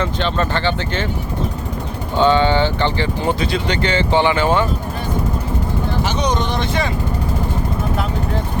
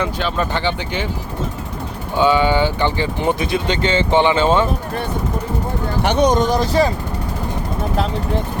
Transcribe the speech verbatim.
আনছি আমরা ঢাকা থেকে, কালকে মতিঝিল থেকে কলা নেওয়া। থাকো রোজা রয়েছেন।